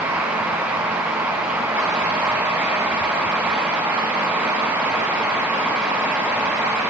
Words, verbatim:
(no speech)